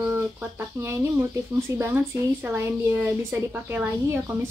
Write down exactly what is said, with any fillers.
Kotaknya ini multifungsi banget sih, selain dia bisa dipakai lagi ya, kalau